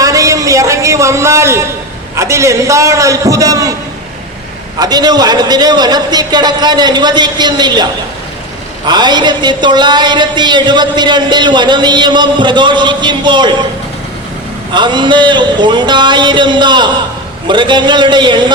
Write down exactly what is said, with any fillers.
ആനയും ഇറങ്ങി വന്നാൽ അതിലെന്താണ് അത്ഭുതം? അതിന് അതിനെ വനത്തിൽ കിടക്കാൻ അനുവദിക്കുന്നില്ല. ആയിരത്തി തൊള്ളായിരത്തി എഴുപത്തിരണ്ടിൽ വനനിയമം പ്രഘോഷിക്കുമ്പോൾ അന്ന് ഉണ്ടായിരുന്ന മൃഗങ്ങളുടെ എണ്ണം